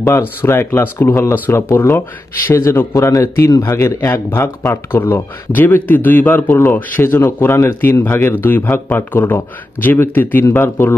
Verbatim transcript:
বার সূরা ইখলাস কুল হুয়াল্লাহ সূরা পড়লো সে যেন কোরআনের তিন ভাগের এক ভাগ পাঠ করলো। যে ব্যক্তি দুইবার পড়লো সে যেন কোরআনের তিন ভাগের দুই ভাগ পাঠ করলো। যে ব্যক্তি তিনবার পড়লো